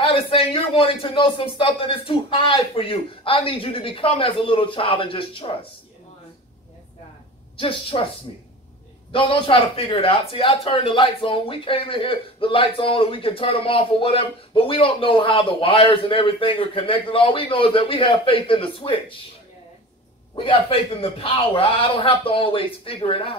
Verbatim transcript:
God is saying you're wanting to know some stuff that is too high for you. I need you to become as a little child and just trust. Yes, God. Just trust me. Don't, don't try to figure it out. See, I turned the lights on. We came in here, the lights on, and we can turn them off or whatever. But we don't know how the wires and everything are connected. All we know is that we have faith in the switch. We got faith in the power. I don't have to always figure it out.